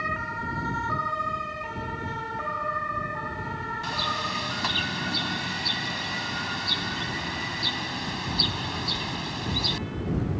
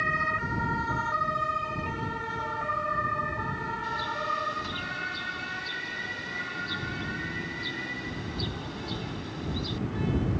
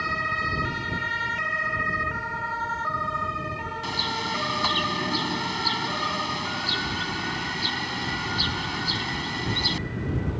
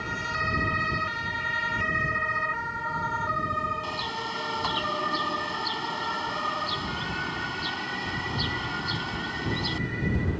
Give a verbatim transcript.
(no speech)